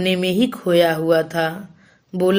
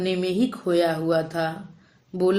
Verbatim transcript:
में ही खोया हुआ था। बोला,